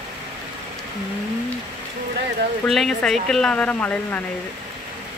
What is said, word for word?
பிள்ளைங்க சைக்கிள்லாம் வேற மழையில் நனையுது.